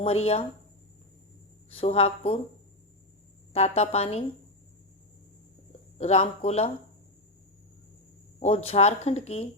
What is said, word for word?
उमरिया, सुहागपुर, तातापानी, रामकोला और झारखंड की